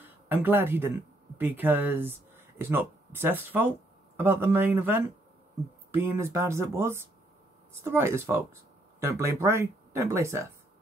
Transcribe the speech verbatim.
I'm glad he didn't, because it's not Seth's fault about the main event being as bad as it was. It's the writer's fault. Don't blame Bray, don't blame Seth.